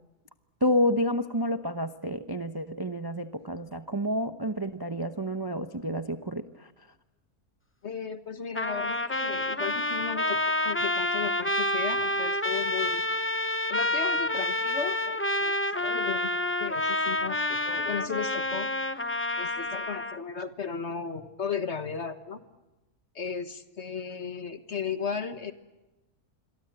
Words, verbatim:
Tú, digamos, ¿cómo lo pasaste en ese, en esas épocas? O sea, ¿cómo enfrentarías uno nuevo si llegase a ocurrir? Eh, pues mira, la verdad es que igual no no me tocó como que tanto la parte fea, o sea, estuvo muy relativamente tranquilo en, en mis padres, de mi familia, sí, sí nos tocó, bueno, sí les tocó este, estar con la enfermedad, pero no, no de gravedad, ¿no? Este, que de igual